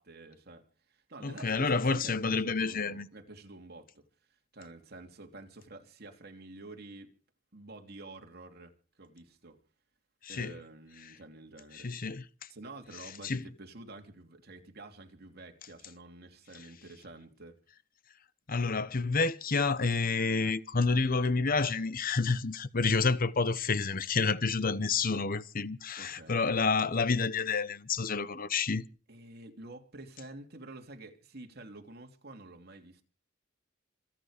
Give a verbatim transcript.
Te, cioè, no, Ok, nella allora serie mi forse è, potrebbe piaciuto, piacermi. mi è piaciuto un botto. Cioè, nel senso, penso fra- sia fra i migliori body horror che ho visto, Sì, ehm, cioè nel sì, genere. sì. Se no, altra roba che ti è Sì, piaciuta anche più, ve- cioè che ti piace anche più vecchia, cioè non necessariamente recente. allora, più vecchia e quando dico che mi piace mi... ricevo sempre un po' di offese perché non è piaciuto a nessuno quel film. Ok. Però la, la vita di Adele, non so se lo conosci. E lo ho presente, però lo sai che sì, cioè lo conosco, ma non l'ho mai visto.